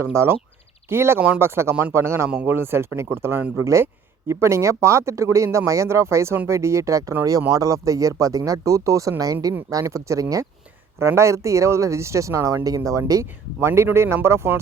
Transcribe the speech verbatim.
இருந்தாலும் கீழே கமெண்ட் பாக்ஸில் கமெண்ட் பண்ணுங்கள், நம்ம உங்களுக்கு சேல்ஸ் பண்ணி கொடுத்துடலாம் நண்பர்களே. இப்போ நீங்கள் பார்த்துட்டு இருக்கக்கூடிய இந்த Mahindra five seven five DA டிராக்டருடைய model of the year பார்த்தீங்கன்னா டூ தௌசண்ட் நைன்டீன் மேனுஃபேக்சரிங்க, ரெண்டாயிரத்தி இருபதில் ரிஜிஸ்ட்ரேஷன் ஆன வண்டி இந்த வண்டி. வண்டியினுடைய நம்பர் ஆஃப் ஓனர்ஸ்